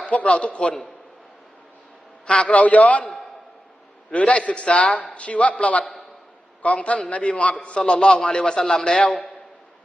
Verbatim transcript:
พวกเราทุกคนหากเราย้อนหรือได้ศึกษาชีวประวัติของท่านนบีมุฮัมมัดศ็อลลัลลอฮุอะลัยฮิวะซัลลัมแล้ว